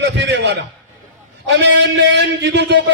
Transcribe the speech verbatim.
નથી દેવાના. અને એને એમ કીધું જો